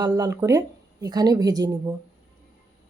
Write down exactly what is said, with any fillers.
লাল লাল করে এখানে ভেজে নিব।